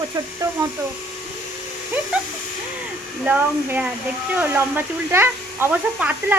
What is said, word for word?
ছোট্ট মতো long hair, দেখছো লম্বা চুলটা অবশ্য পাতলা